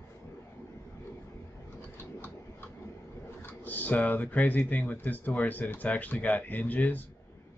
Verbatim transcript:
So the crazy thing with this door is that it's actually got hinges,